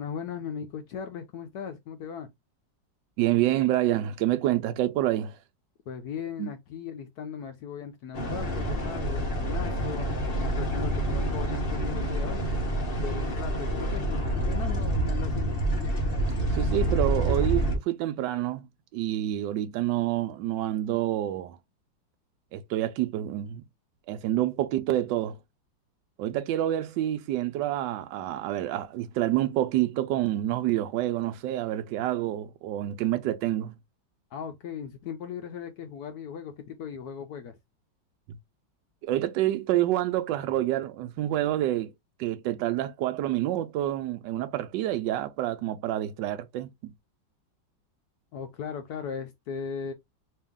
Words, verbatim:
Buenas, buenas, mi amigo Charles, ¿cómo estás? ¿Cómo te va? Bien, bien, Brian. ¿Qué me cuentas? ¿Qué hay por ahí? Pues bien, aquí alistándome a ver si voy a entrenar un rato, ya sabes, voy al gimnasio, aprovechando que tengo tiempo libre el día de hoy, ver un rato de fútbol, entrenando, ando así. Sí, sí, pero hoy fui temprano y ahorita no, no ando, estoy aquí pues, mm, haciendo un poquito de todo. Ahorita quiero ver si, si entro a, a, a ver, a distraerme un poquito con unos videojuegos, no sé, a ver qué hago o en qué me entretengo. Ah, ok, en su tiempo libre suele que jugar videojuegos, ¿qué tipo de videojuegos juegas? Ahorita estoy, estoy jugando Clash Royale, es un juego de que te tardas cuatro minutos en en una partida y ya para, como para distraerte. Oh, claro, claro, este,